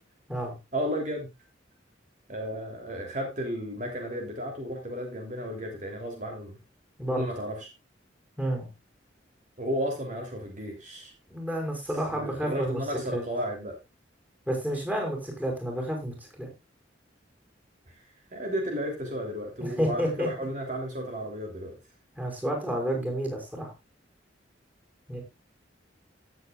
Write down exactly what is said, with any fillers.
اه. اه والله بجد. آه، خدت المكنه ديت بتاعته ورحت بلد جنبنا ورجعت تاني غصب عنه. امي ما برضه. تعرفش، مم. وهو اصلا ما يعرفش هو في الجيش. لا انا الصراحة بخاف من لدرجه ان انا اكسر الموتوسيكلات. القواعد بقى. بس مش معنى الموتوسيكلات، انا بخاف من الموتوسيكلات. يعني ديت اللي عرفت اسوقها دلوقتي، وعلى فكره بحاول ان انا اتعلم سواقه العربيات دلوقتي. يعني سواقة العربيات جميلة الصراحة.